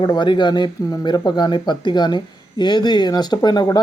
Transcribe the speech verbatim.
వరి కానీ మిరప కానీ పత్తి కానీ ఏది నష్టపోయినా కూడా